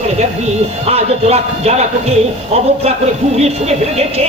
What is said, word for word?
आज তোরা যারা তোকে অবজ্ঞা করে ঘুরিয়ে ছুটে ফেলে দিয়েছে